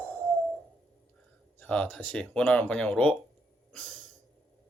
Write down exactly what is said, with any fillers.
자, 다시 원하는 방향으로